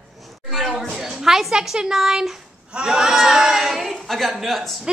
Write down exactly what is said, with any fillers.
Hi, Section nine. Hi. I got nuts.